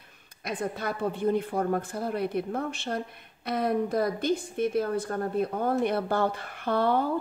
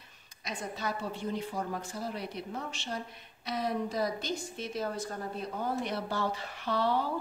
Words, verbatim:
as a type of uniform accelerated motion. And uh, this video is going to be only about how